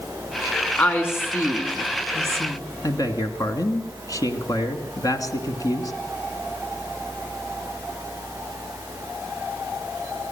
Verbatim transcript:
I see. I see. I beg your pardon? She inquired, vastly confused.